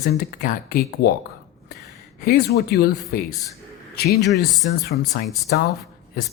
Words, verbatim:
isn't a cakewalk. Here's what you will face: change resistance from site staff,